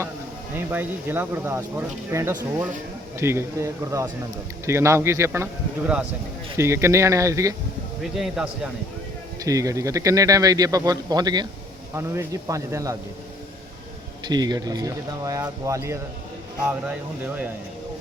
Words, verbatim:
ਨਹੀਂ ਬਾਈ ਜੀ, ਜ਼ਿਲ੍ਹਾ ਗੁਰਦਾਸਪੁਰ, ਪਿੰਡ ਸੋਲ। ਠੀਕ ਹੈ ਤੇ ਗੁਰਦਾਸ ਨੰਗਲ। ਠੀਕ ਹੈ, ਨਾਮ ਕੀ ਸੀ ਆਪਣਾ? ਜੁਗਰਾਜ ਸਿੰਘ। ਠੀਕ ਹੈ, ਕਿੰਨੇ ਜਾਣੇ ਆਏ ਸੀਗੇ? ਵੀਰ ਜੀ ਅਸੀਂ ਦਸ ਜਾਣੇ। ਠੀਕ ਹੈ ਠੀਕ ਹੈ, ਤੇ ਕਿੰਨੇ ਟਾਈਮ ਵੇਚਦੀ ਆਪਾਂ ਪਹੁੰਚ ਗਏ? ਸਾਨੂੰ ਵੀਰ ਜੀ ਪੰਜ ਦਿਨ ਲੱਗ ਗਏ। ਠੀਕ ਹੈ ਠੀਕ ਹੈ, ਜਿੱਦਾਂ ਆਇਆ ਗਵਾਲੀਅਰ ਆਗਰਾ ਹੁੰਦੇ ਹੋਏ ਆਏ ਆ।